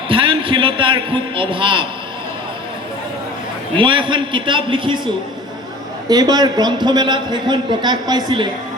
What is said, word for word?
অধ্যয়নশীলতাৰ খুব অভাৱ। মই এখন কিতাপ লিখিছোঁ, এইবাৰ গ্ৰন্থমেলাত সেইখন প্ৰকাশ পাইছিলে।